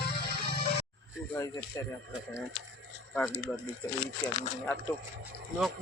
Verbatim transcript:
તો ગાઈસ અત્યારે આપણે પાગડી બાગડી કરી છે આજ તો